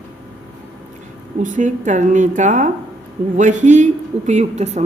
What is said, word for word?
उसे करने का वही उपयुक्त समय